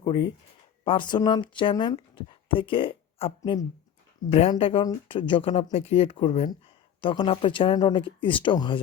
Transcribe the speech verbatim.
করি personal channel থেকে আপনি ব্র্যান্ড অ্যাকাউন্ট যখন আপনি ক্রিয়েট করবেন তখন আপনার চ্যানেলটা অনেক স্ট্রং হয়ে যাবে।